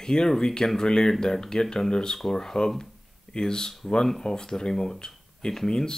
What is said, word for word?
Here we can relate that get underscore hub is one of the remote. It means